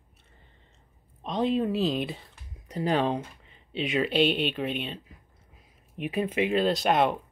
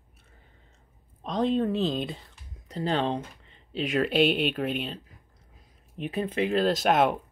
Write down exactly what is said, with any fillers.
All you need to know is your A A gradient. You can figure this out